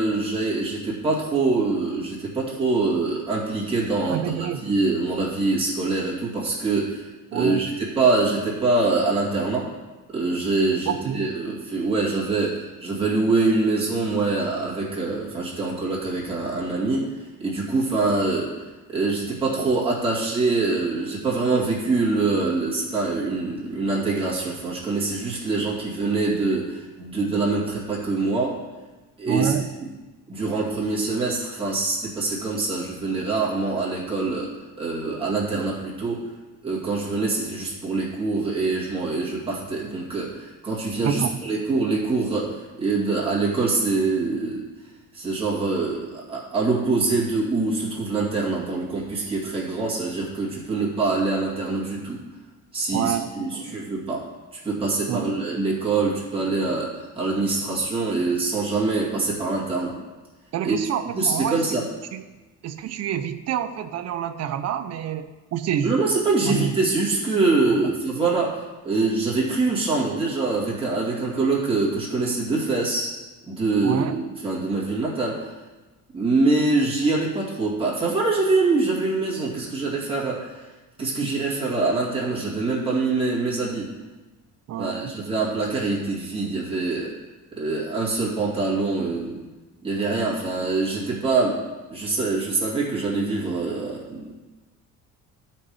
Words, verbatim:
J'étais pas trop, j'étais pas trop euh, impliqué dans, dans la vie, dans la vie scolaire et tout parce que euh, Ouais. j'étais pas, j'étais pas à l'internat. Euh, j'ai- Ah, j'étais, bon. euh, fait- ouais, j'avais, j'avais loué une maison, moi, avec, euh, enfin, j'étais en coloc avec un, un ami et du coup, enfin, euh, euh, j'étais pas trop attaché. Euh, j'ai pas vraiment vécu le, le- c'est un- une, une intégration. Enfin, je connaissais juste les gens qui venaient de, de, de la même prépa que moi. Et Ouais. durant le premier semestre, enfin, c'était passé comme ça. Je venais rarement à l'école, euh, à l'internat plutôt. Euh, quand je venais, c'était juste pour les cours et je, m'en- et je partais. Donc, euh, quand tu viens juste D'accord. pour les cours, les cours euh, et de- à l'école, c'est, c'est genre euh, à, à l'opposé de où se trouve l'internat. Dans le campus qui est très grand, ça veut dire que tu peux ne pas aller à l'internat du tout. Si, si, Ouais. si tu veux pas. Tu peux passer par Ouais. l'école, tu peux aller à, à l'administration et sans jamais passer par l'internat. Et la Et question, en du fait, coup, pour c'était moi, comme c'est ça. est-ce que tu, est-ce que tu évitais, en fait, d'aller en internat, mais, ou c'est Non, non, juste, c'est pas que j'évitais, c'est juste que, enfin, voilà, euh, j'avais pris une chambre déjà avec un, avec un coloc euh, que je connaissais de fesses, de, ouais, enfin, de ma ville natale, mais j'y allais pas trop. Pas- Enfin voilà, j'avais une, j'avais une maison, qu'est-ce que j'allais faire, euh, qu'est-ce que j'irais faire à l'interne? J'avais même pas mis mes, mes habits. Bah, ouais, j'avais un placard, il était vide, il y avait euh, un seul pantalon, euh, il y avait rien. Enfin, euh, j'étais pas, je, sa- je savais que j'allais vivre. euh,